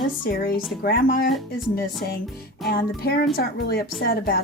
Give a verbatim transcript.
this series, the grandma is missing and the parents aren't really upset about